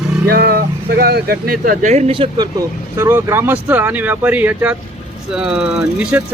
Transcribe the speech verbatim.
या सगळ्या घटनेचा जाहीर निषेध करतो. सर्व ग्रामस्थ आणि व्यापारी याच्यात निषेध